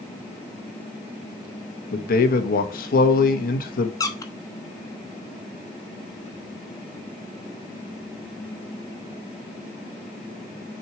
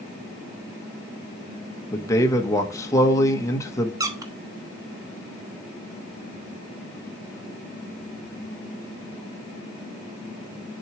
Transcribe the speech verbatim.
But David walked slowly into the